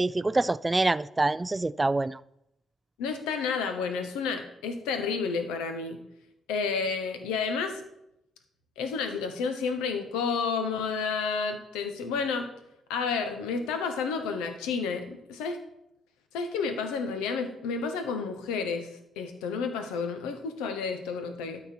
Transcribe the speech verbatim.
dificulta sostener amistades, no sé si está bueno. No está nada bueno, es una, es terrible para mí. Eh, y además es una situación siempre incómoda. Tensión. Bueno, a ver, me está pasando con la China. ¿Sabes? ¿Sabes qué me pasa en realidad? Me, me pasa con mujeres esto, no me pasa con... Hoy justo hablé de esto con Octavio.